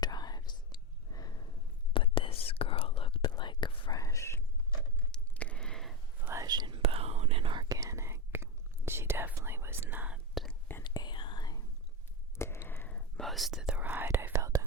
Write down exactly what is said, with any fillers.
drives. But this girl looked like fresh, flesh and bone and organic. She definitely was not an A I. Most of the ride I felt